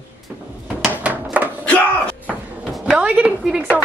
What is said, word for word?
Y'all are getting Phoenix over.